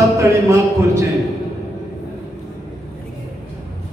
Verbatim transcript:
माफ करचें